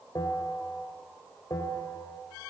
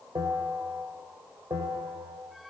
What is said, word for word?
(no speech)